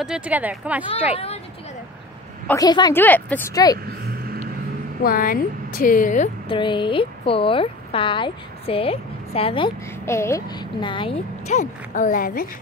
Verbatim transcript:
We'll do it together. Come on, straight. No, I want to do it together. Okay, fine, do it, but straight. One, two, three, four, five, six, seven, eight, nine, ten, eleven.